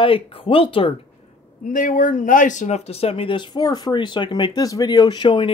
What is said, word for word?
by Quiltered. They were nice enough to send me this for free so I can make this video showing